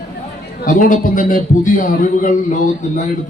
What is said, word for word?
അതോടൊപ്പം തന്നെ പുതിയ അറിവുകൾ ലോകത്ത് എല്ലായിടത്തും